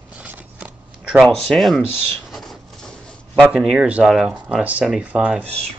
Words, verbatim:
Charles Sims, Buccaneers auto on a seventy-five.